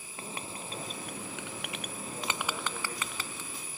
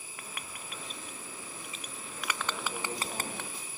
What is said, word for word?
(no speech)